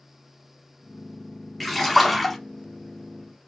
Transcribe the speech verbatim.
(no speech)